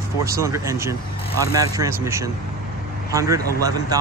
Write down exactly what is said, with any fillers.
Four-cylinder engine, automatic transmission, one hundred eleven thousand